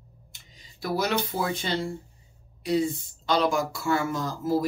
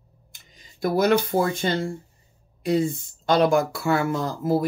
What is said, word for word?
The Wheel of Fortune is all about karma, moving